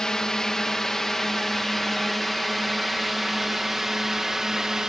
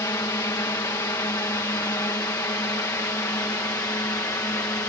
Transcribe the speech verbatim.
(no speech)